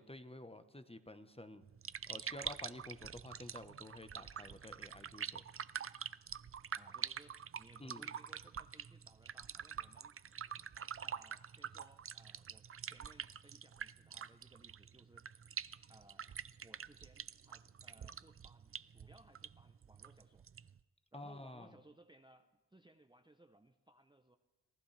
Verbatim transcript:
对，因为我自己本身呃需要到翻译工作的话，现在我都会打开我的 A I 助手。啊，这不是你也不会通过这个东西找得到，因为我们啊，先说啊，我前面分享他的这个例子就是呃，我之前还呃是翻，主要还是翻网络小说。然后网络小说这边呢，之前你完全是人翻的时候。